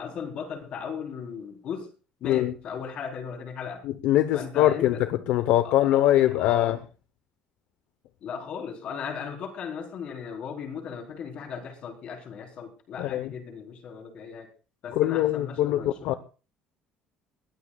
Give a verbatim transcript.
اصلا البطل بتاع اول جزء مات مم. في اول حلقه تقريبا ولا تاني حلقه. نيد فانت ستارك انت انت كنت متوقع ان هو اه يبقى اه لا خالص. انا انا متوقع ان مثلا يعني وهو بيموت انا فاكر ان في حاجه هتحصل، في اكشن هيحصل. لا عادي أي. جدا، مش ولا في اي حاجه، بس انا احسن كله مشهد كله ولا توقع.